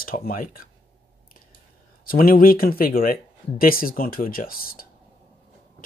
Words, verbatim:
desktop mic. So when you reconfigure it, this is going to adjust.